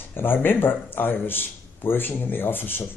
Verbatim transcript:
And I remember I was working in the office of